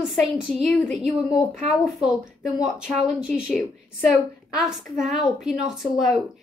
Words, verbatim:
saying to you that you are more powerful than what challenges you. So ask for help. You're not alone.